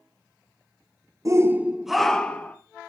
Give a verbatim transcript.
(no speech)